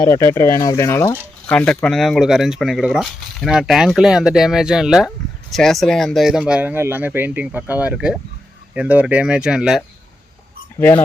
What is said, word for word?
Rotator வேணும் அப்படின்னாலும் contact பண்ணுங்கள், உங்களுக்கு அரேஞ்ச் பண்ணி கொடுக்குறோம். ஏன்னா டேங்க்லேயும் எந்த டேமேஜும் இல்லை, சேஸ்லேயும் எந்த இதுவும் பாருங்கள், எல்லாமே பெயிண்டிங் பக்காவாக இருக்குது, எந்த ஒரு டேமேஜும் இல்லை. வேணும்